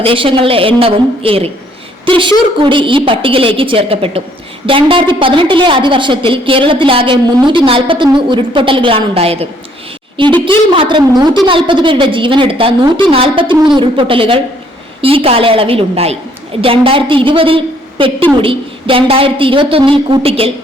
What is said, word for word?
പ്രദേശങ്ങളുടെ എണ്ണവും ഏറി. തൃശൂർ കൂടി ഈ പട്ടികയിലേക്ക് ചേർക്കപ്പെട്ടു. രണ്ടായിരത്തി പതിനെട്ടിലെ അതിവർഷത്തിൽ കേരളത്തിലാകെ മുന്നൂറ്റി നാൽപ്പത്തി ഒന്ന് ഉരുൾപൊട്ടലുകളാണ് ഉണ്ടായത്. ഇടുക്കിയിൽ മാത്രം നൂറ്റി നാൽപ്പത് പേരുടെ ജീവനെടുത്ത നൂറ്റി നാൽപ്പത്തി മൂന്ന് ഉരുൾപൊട്ടലുകൾ ഈ കാലയളവിൽ ഉണ്ടായി. രണ്ടായിരത്തി ഇരുപതിൽ പെട്ടിമുടി, രണ്ടായിരത്തി ഇരുപത്തി ഒന്നിൽ കൂട്ടിക്കൽ,